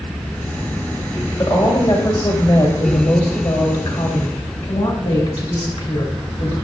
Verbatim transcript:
But all the efforts of men in the most developed economy cannot make to disappear the